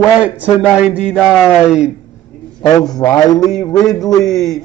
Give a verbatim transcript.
Wet to ninety-nine of Riley Ridley.